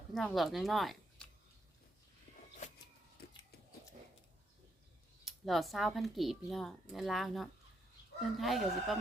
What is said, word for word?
น้องหลอดน้อยๆหลอดเศร้าพันกี่พี่น้องเงินลาวเนาะเงินไทยก็สิประมาณ